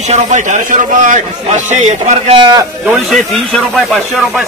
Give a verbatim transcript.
तीनशे रुपये, चारशे रुपये, पाचशे, एक मार्ग, दोनशे, तीनशे रुपये, पाचशे रुपये.